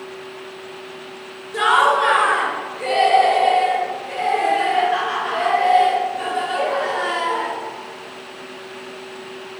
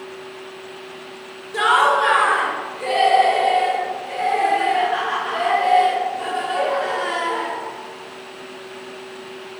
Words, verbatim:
(no speech)